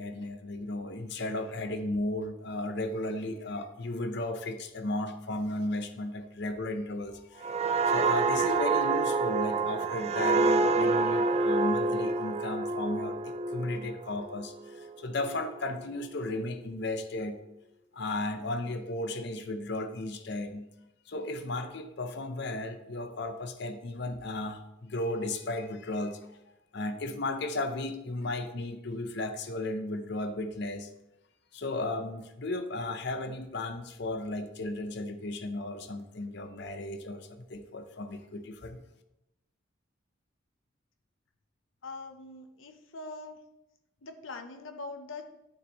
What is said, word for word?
And uh, like you know instead of adding more uh, regularly, uh, you withdraw a fixed amount from your investment at regular intervals. So uh, this is very useful like after retirement when you need uh, monthly income from your accumulated corpus. So the fund continues to remain invested and only a portion is withdrawn each time. So if market perform well, your corpus can even uh, grow despite withdrawals. And if markets are weak, you might need to be flexible and withdraw a bit less. So um, do you uh, have any plans for like children's education or something, your marriage or something for from equity fund? Um, if uh, the planning about the